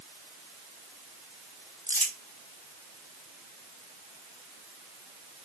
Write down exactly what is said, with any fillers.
(no speech)